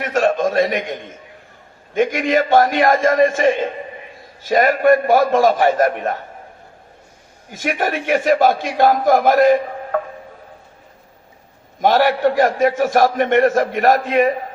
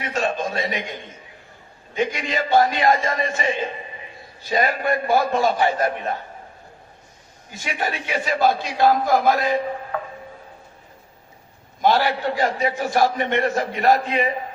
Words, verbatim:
रहने के लिए, लेकिन ये पानी आ जाने से शहर को एक बहुत बड़ा फायदा मिला। इसी तरीके से बाकी काम तो हमारे महाराष्ट्र के अध्यक्ष साहब ने मेरे सब गिना दिए।